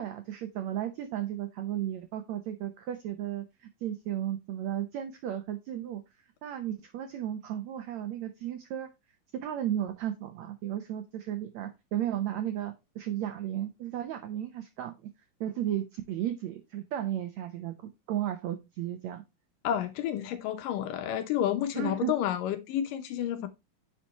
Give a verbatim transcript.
呀，就是怎么来计算这个卡路里，包括这个科学的进行怎么的监测和记录。那你除了这种跑步，还有那个自行车，其他的你有探索吗？比如说，就是里边儿有没有拿那个就是哑铃，就是叫哑铃还是杠铃，就是自己挤一挤，就是锻炼一下这个肱肱二头肌这样。啊，这个你太高看我了，呃，这个我目前拿不动啊，我第一天去健身房